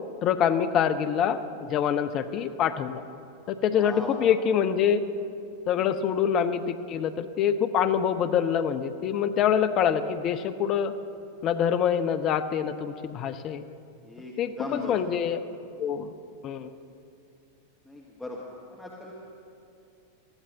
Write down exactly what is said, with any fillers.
Truck आम्ही कारगिलला जवानांसाठी पाठवला. तर त्याच्यासाठी खूप एकी म्हणजे सगळं सोडून आम्ही ते केलं. तर ते खूप अनुभव बदलला. म्हणजे ते मग त्यावेळेला कळालं की देशापुढं ना धर्म आहे, ना जात आहे, ना तुमची भाषा आहे. ते एकदम खूपच बरोबर. म्हणजे हो. हं. नाही बरोबर. पण आजकाल